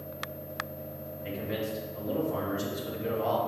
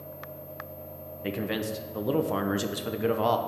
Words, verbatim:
They convinced the little farmers it was for the good of all.